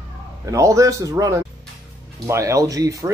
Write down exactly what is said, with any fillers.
And all this is running my L G fridge.